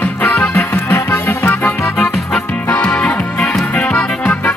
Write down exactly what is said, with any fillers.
(no speech)